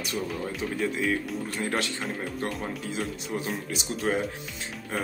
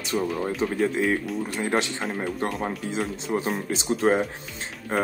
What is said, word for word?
Jo. Je to vidět i u různých dalších anime, u toho One Piece hodně se o tom diskutuje.